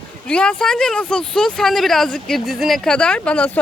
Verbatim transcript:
Rüya sence nasıl su? Sen de birazcık gir dizine kadar. Bana söyle.